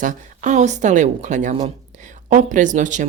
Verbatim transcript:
a ostale uklanjamo. Oprezno ćemo